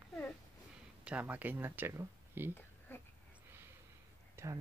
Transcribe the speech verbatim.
うん。じゃあ負けになっちゃうよ。いい？はい。じゃあね。